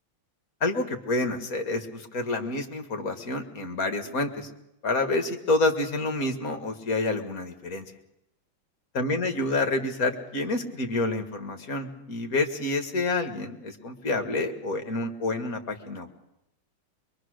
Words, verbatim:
Algo que pueden hacer es buscar la misma información en varias fuentes para ver si todas dicen lo mismo o si hay alguna diferencia. También ayuda a revisar quién escribió la información y ver si ese alguien es confiable o en, un- o en una página web.